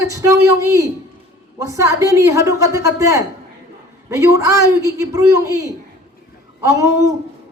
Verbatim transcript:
Chnong yung i, wasa din i hadu kate kate, na yun ay gigibro yung i, ang